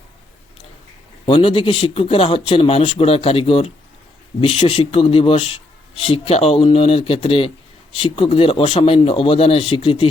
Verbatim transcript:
অন্যদিকে শিক্ষকেরা হচ্ছেন মানুষ গড়ার কারিগর। বিশ্ব শিক্ষক দিবস শিক্ষা ও উন্নয়নের ক্ষেত্রে শিক্ষকদের অসামান্য অবদানের স্বীকৃতি